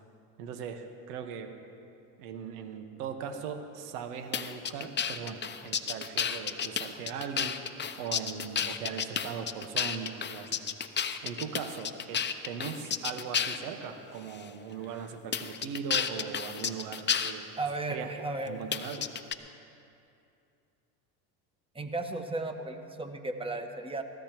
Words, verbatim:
Entonces, creo que en, en todo caso sabes dónde buscar, pero bueno, está el riesgo de cruzarte a alguien o, en, o quedar encerrado por zombies. En tu caso, ¿tenés algo así cerca? Como un lugar donde se practique tiro o algún lugar que a ver, a ver. encontrar? En caso de ser un apocalipsis zombie que paralizaría